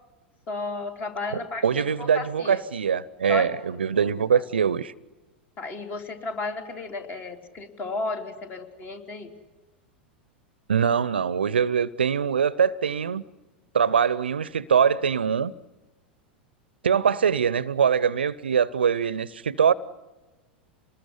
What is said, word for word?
Só trabalha na parte da Hoje eu vivo da advocacia. advocacia. Só É, eu vivo da advocacia hoje. tá, e você trabalha naquele, né, é, escritório, recebendo clientes, é isso? Não, não. Hoje eu, eu tenho, eu até tenho, trabalho em um escritório, tenho um. Tem uma parceria, né, com um colega meu que atua eu e ele nesse escritório.